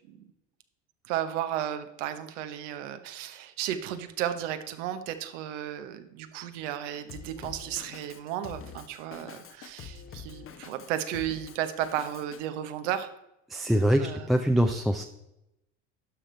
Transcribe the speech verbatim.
Tu vas avoir, heu, par exemple, aller, heu, chez le producteur directement, peut-être, heu, du coup, il y aurait des dépenses qui seraient moindres, enfin, tu vois, heu, qui pourraient parce qu'ils passent pas par, heu, des revendeurs. C'est vrai que je l'ai pas vu dans ce sens